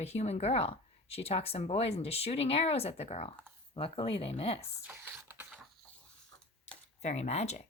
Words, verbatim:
a human girl. She talks some boys into shooting arrows at the girl. Luckily, they miss. Fairy magic.